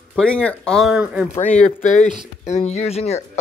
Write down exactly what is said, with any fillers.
putting your arm in front of your face and then using your